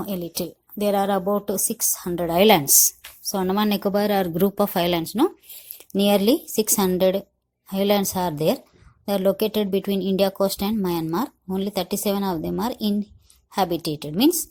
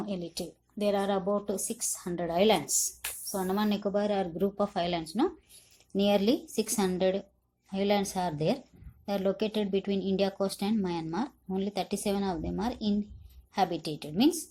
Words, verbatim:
a little. There are about six hundred islands. So Andaman Nicobar are group of islands, no? Nearly six hundred islands are there. They are located between India coast and Myanmar. Only thirty-seven of them are inhabited, means